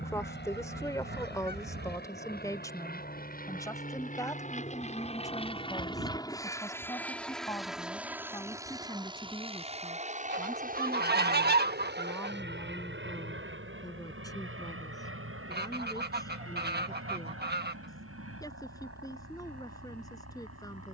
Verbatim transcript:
across the history of our earliest daughter's engagement, and just in that inconvenient tone of voice, which was perfectly audible, Harry pretended to be a whisper. Once upon a time, long, long ago, there were two brothers, one rich and the other poor. Yes, if you please, no references to examples